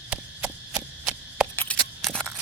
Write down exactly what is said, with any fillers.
(no speech)